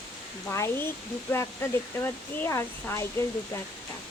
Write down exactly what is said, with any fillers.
Bike দুটো একটা দেখতে পাচ্ছি আর সাইকেল দুটো একটা।